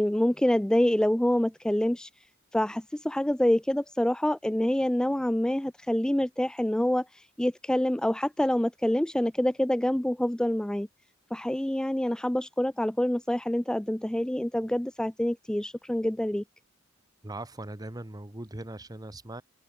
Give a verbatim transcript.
ممكن أتضايق لو هو ما اتكلّمش، فهاحسّسه حاجة زي كده بصراحة إن هي نوعًا ما هتخلّيه مرتاح إن هو يتكلّم أو حتى لو ما اتكلّمش أنا كده، كده جنبه وهافضل معاه. فحقيقي يعني أنا حابة أشكرك على كل النصايح اللي أنت قدّمتها لي، أنت بجد ساعدتني كتير، شكرًا جدًا ليك. العفو، أنا دايمًا موجود هنا عشان أسمعِك.